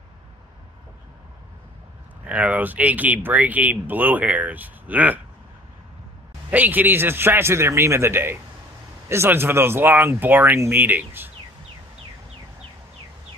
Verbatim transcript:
Yeah, those achy, breaky blue hairs. Ugh. Hey kiddies, it's Trash with your meme of the day. This one's for those long, boring meetings.